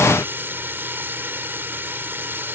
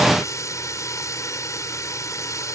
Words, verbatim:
(no speech)